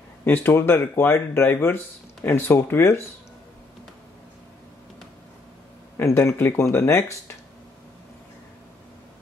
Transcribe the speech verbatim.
Install the required drivers and softwares and then click on the next.